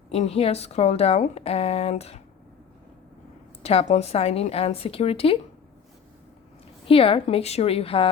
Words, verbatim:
In here, scroll down and tap on sign in and security. Here, make sure you have